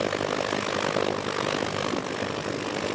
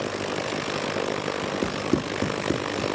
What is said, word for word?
(no speech)